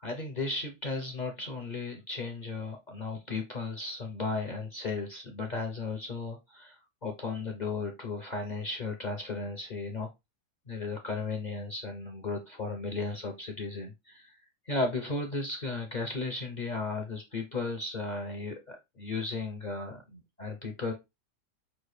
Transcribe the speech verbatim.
I think this shift has not only changed uh, now people's buy and sales, but has also opened the door to financial transparency. You know, there is a convenience and growth for millions of citizens. Yeah, before this uh, cashless India, these people's uh, u- uh, using uh, and people